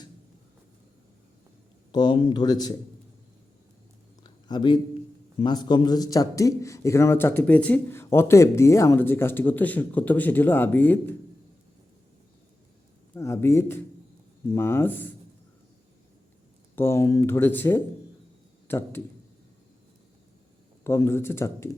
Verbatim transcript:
কম ধরেছে। আবির মাছ কম ধরেছে চারটি, এখানে আমরা চারটি পেয়েছি। অতএব দিয়ে আমাদের যে কাজটি করতে করতে হবে সেটি হলো আবির আবির মাছ কম ধরেছে চারটি, কম ধরেছে চারটি।